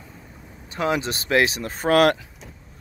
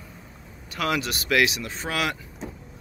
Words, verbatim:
Tons of space in the front.